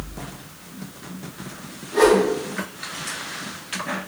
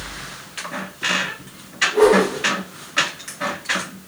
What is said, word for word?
(no speech)